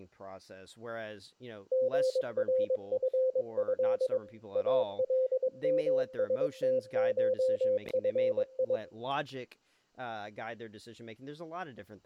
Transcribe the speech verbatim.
process, whereas, you know, less stubborn people or not stubborn people at all, they may let their emotions guide their decision making. They may let, let logic uh, guide their decision making. There's a lot of different